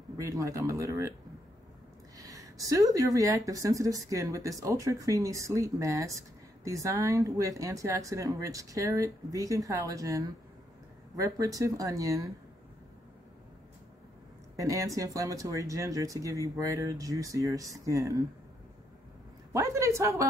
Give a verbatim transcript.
reading like I'm illiterate. Soothe your reactive sensitive skin with this ultra creamy sleep mask designed with antioxidant rich carrot, vegan collagen, reparative onion, and anti-inflammatory ginger to give you brighter, juicier skin. Why do they talk about